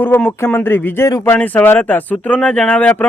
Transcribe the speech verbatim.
પૂર્વ મુખ્યમંત્રી વિજય રૂપાણી સવાર હતા। સૂત્રોના જણાવ્યા